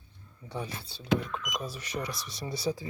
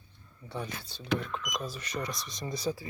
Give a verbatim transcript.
Далі цю дверку показую ще раз. вісімдесят